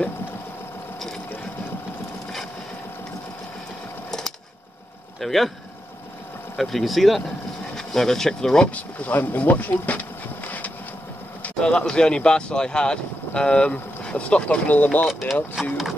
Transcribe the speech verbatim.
There we go. Hopefully you can see that. Now I've got to check for the rocks because I haven't been watching. So that was the only bass I had. Um, I've stopped talking to Lamont now to